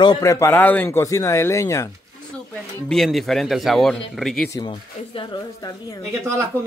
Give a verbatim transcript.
Arroz preparado en cocina de leña. Súper rico. Bien diferente el sabor, riquísimo. Este arroz está bien. Es que todas las comidas